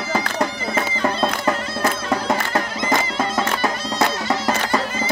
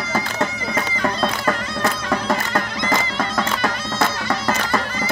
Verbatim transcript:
(no speech)